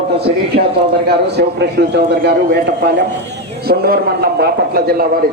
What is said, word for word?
శిరీష చౌదరి గారు, శివకృష్ణ చౌదరి గారు, వేటపాలెం, సుండూరు మండలం, బాపట్ల జిల్లా వారి